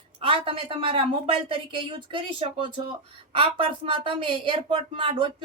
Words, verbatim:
આ તમે તમારા મોબાઈલ તરીકે યુઝ કરી શકો છો. આ પર્સમાં તમે એરપોર્ટમાં